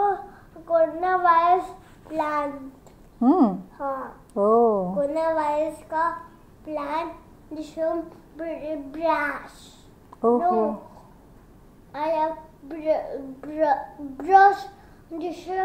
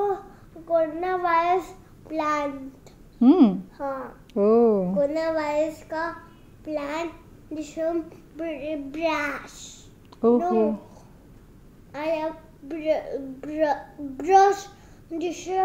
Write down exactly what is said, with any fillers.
corona virus plant हम्म हाँ ओह corona virus का plant जिसको ब्रश ओह आई ब्रश जिसको